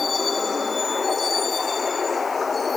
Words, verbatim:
(no speech)